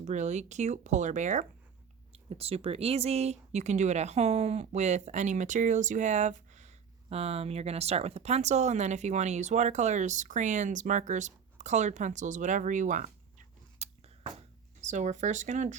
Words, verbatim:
really cute polar bear. It's super easy. You can do it at home with any materials you have. Um, you're going to start with a pencil, and then if you want to use watercolors, crayons, markers, colored pencils, whatever you want. So we're first going to